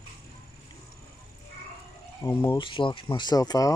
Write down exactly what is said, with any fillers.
Almost locked myself out.